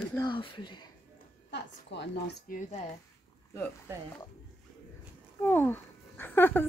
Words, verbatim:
Lovely. That's quite a nice view there. Look there. Oh.